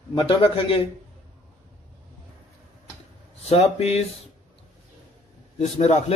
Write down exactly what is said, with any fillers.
मटर रखेंगे, सब पीस इसमें रख ले।